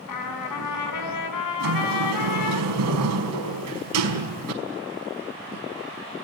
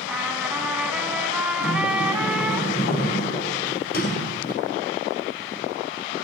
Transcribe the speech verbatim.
(no speech)